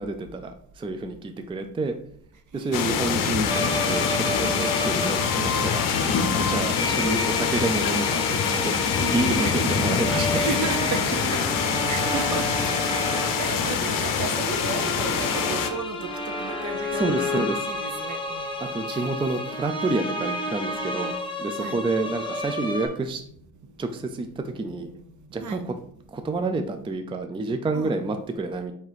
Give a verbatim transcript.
出てたらそういうふうに聞いてくれて、でそれで日本人の人をじゃあ一緒にお酒でも飲むかっていい風に言ってもらいました。そうですそうです。あと地元のトラットリアとか行ったんですけど、でそこでなんか最初予約し直接行った時に若干こ、はい、断られたというかにじかんぐらい待ってくれないみたいな